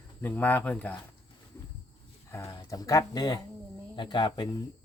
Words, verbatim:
หนึ่งมาเพิ่นก็อ่าจำกัดเด้แล้วก็เป็น